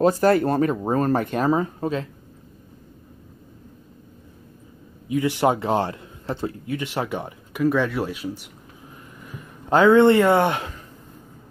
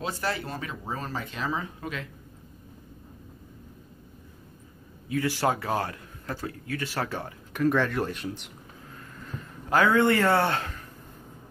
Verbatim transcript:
What's that? You want me to ruin my camera? Okay. You just saw God. That's what you, you just saw God. Congratulations. I really, uh...